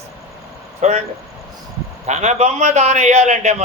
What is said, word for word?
చూడండి, తన బొమ్మ తాను వేయాలంటే